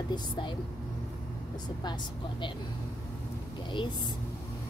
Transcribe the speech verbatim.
this time kasi pasok ko din guys.